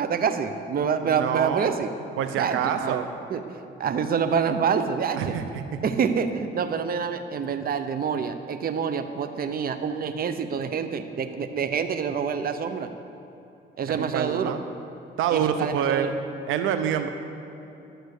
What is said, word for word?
Ataca así. Me va, me va, no, me va a poner así. Por si acaso. Así solo para el falso, ya. No, pero mira, en verdad, el de Moria, es que Moria pues, tenía un ejército de gente, de, de, de gente que le robó la sombra. Eso es demasiado duro. Está duro su poder. Él no es miembro.